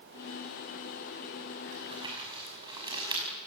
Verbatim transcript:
(no speech)